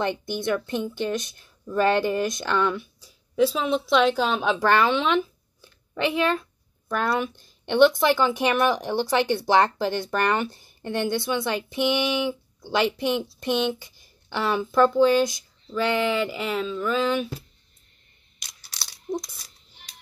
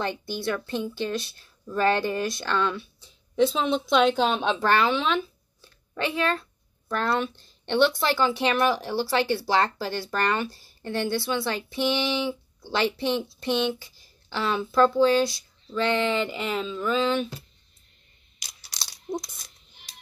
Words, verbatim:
like these are pinkish, reddish. Um, this one looks like um a brown one right here, brown. It looks like on camera, it looks like it's black, but it's brown. And then this one's like pink, light pink, pink, um, purplish, red, and maroon. Oops.